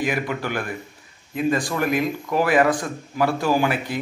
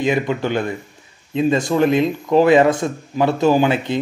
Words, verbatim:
ஏற்பட்டுள்ளது. இந்த சூழலில் கோவை அரசு மருத்துவமனைக்கு